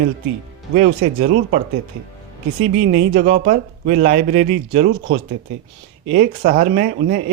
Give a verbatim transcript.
मिलती वे उसे ज़रूर पढ़ते थे। किसी भी नई जगह पर वे लाइब्रेरी ज़रूर खोजते थे। एक शहर में उन्हें